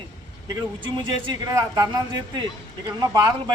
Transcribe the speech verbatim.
ఇక్కడ ఉద్యమం చేసి ఇక్కడ ధర్నాలు చేస్తే ఇక్కడ ఉన్న బాధలు